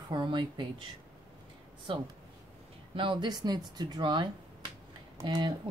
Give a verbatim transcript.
for my page. So now this needs to dry, and